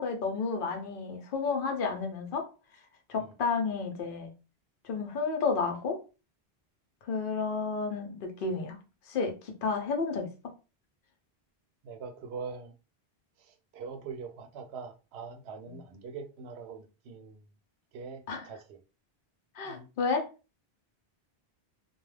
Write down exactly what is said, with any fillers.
거에 너무 많이 소모하지 않으면서 적당히 이제 좀 흥도 나고 그런 느낌이야. 혹시 기타 해본 적 있어? 내가 그걸 배워보려고 하다가 아 나는 안 되겠구나라고 느낀 게 기타지. 음, 왜?